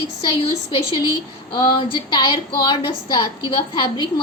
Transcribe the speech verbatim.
चा use specially जे tyre cord असतात किंवा फॅब्रिक